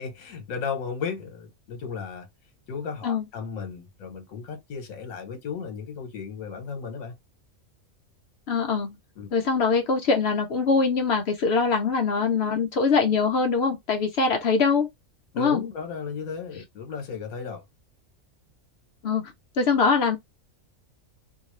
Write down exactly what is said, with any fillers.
đâu đâu mà hông biết, ờ, nói chung là chú có hỏi Ờ. thăm mình, rồi mình cũng có chia sẻ lại với chú là những cái câu chuyện về bản thân mình á bạn. Ờ, ờ. Ừm. Rồi xong đó cái câu chuyện là nó cũng vui, nhưng mà cái sự lo lắng là nó nó trỗi dậy nhiều hơn, đúng không? Tại vì xe đã thấy đâu, đúng không? Đúng, rõ ràng là như thế, lúc đó xe có thấy đâu. Ờ, rồi xong đó là làm